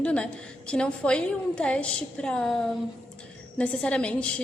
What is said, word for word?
né? Que não foi um teste para necessariamente